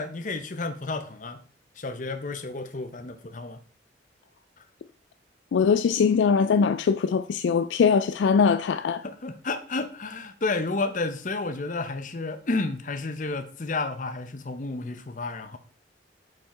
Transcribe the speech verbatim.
你可以去看葡萄藤啊，小学不是学过吐鲁番的葡萄吗？我都去新疆了，在哪儿吃葡萄不行，我偏要去他那看。对，如果对，所以我觉得还是还是这个自驾的话，还是从乌鲁木齐出发，然后